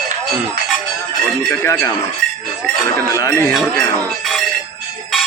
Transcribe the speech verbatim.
और उनका क्या काम है? एक तरह के दलाली है और क्या है?